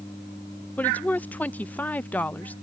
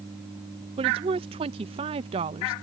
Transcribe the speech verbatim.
but it's worth twenty-five dollars,